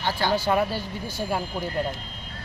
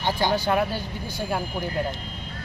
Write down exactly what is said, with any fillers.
আচ্ছা, আমরা সারা দেশ বিদেশে গান করে বেড়াই।